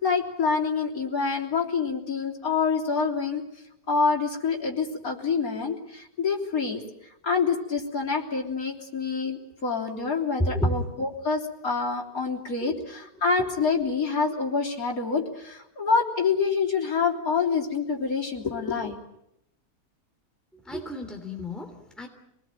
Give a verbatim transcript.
like planning an event, working in teams, or resolving or discre- disagreement, they freeze. And this disconnected makes me wonder whether our focus uh, on grade and syllabi has overshadowed what education should have always been preparation for life. I couldn't agree more. I